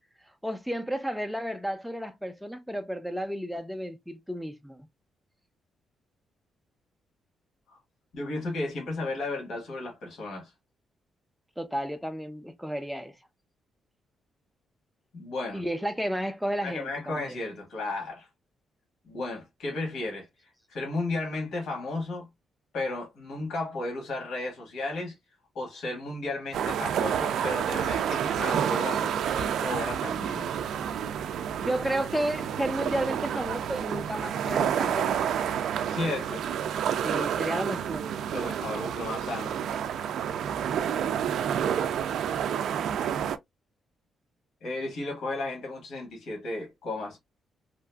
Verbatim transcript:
O siempre saber la verdad sobre las personas, pero perder la habilidad de mentir tú mismo. Yo pienso que siempre saber la verdad sobre las personas. Total, yo también escogería esa. Bueno, Y es la que más escoge la la que me gente escoge es también. cierto, claro. Bueno, ¿qué prefieres? ¿Ser mundialmente famoso, pero nunca poder usar redes sociales? ¿O ser mundialmente famoso, pero tener que nunca poder mentir? Yo creo que ser mundialmente famoso y nunca más poder usar redes sociales. Cierto, Sí, sería lo mejor. lo mejor, lo más sano. Eh, sí lo coge la gente con sesenta y siete comas